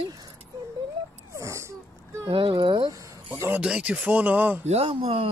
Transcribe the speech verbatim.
Evet. Und dann direkt hier vorne. Ja, Mann.